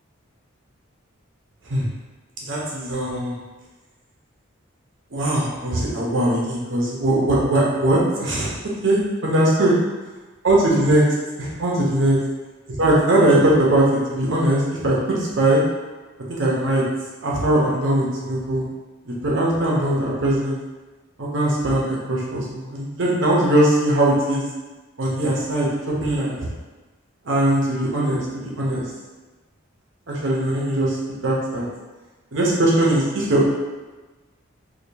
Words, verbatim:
That is um wow. I was say uh, wow again because what what what what? Okay, understood. On to the next. On to the next. In fact, now that I thought about it, to be honest, if I could spy, I think I might. After I'm done with Tinubu, the pre- after I'm done with our president, I'm gonna spy on my crush for something. Let me, I want to just see how it is on their side, chopping life. And to be honest, to be honest, actually, no, let me just redact that. The next question is if your